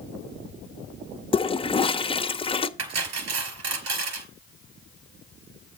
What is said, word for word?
(no speech)